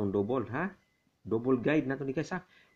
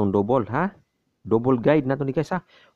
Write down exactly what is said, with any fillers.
double ha. Double guide nato ni guys ha.